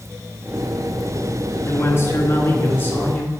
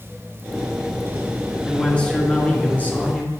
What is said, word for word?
And when Sir Maleagant saw him,